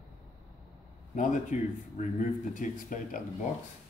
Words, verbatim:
Now that you've removed the T X plate out of the box,